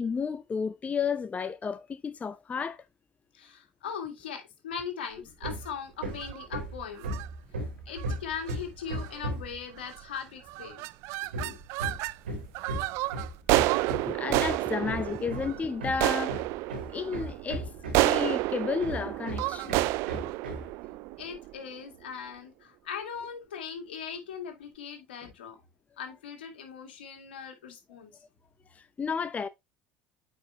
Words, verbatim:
moved to tears by a piece of heart? Oh, yes, many times. A song, a painting, a poem. It can hit you in a way that's hard to explain. Uh, that's the magic, isn't it? The inexplicable uh, connection. It is, and I don't think A I can replicate that raw, unfiltered emotional response. Not at